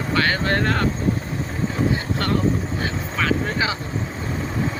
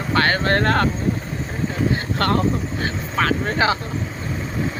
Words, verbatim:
ไปไปแล้วเขาปั่นไปแล้ว